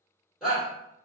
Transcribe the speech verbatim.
Ah!